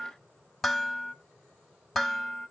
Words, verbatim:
(no speech)